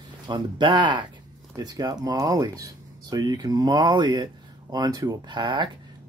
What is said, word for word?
On the back, it's got mollies, so you can molly it onto a pack